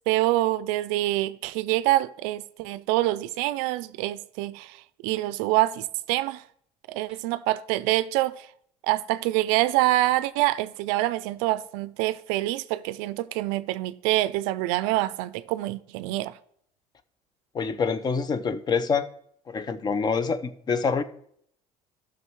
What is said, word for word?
Veo desde que llega, este, todos los diseños, este, y los subo a sistema. Es una parte, de hecho, hasta que llegué a esa área, este, ya ahora me siento bastante feliz porque siento que me permite desarrollarme bastante como ingeniera. Oye, pero entonces en tu empresa, por ejemplo, no desa- desarrollas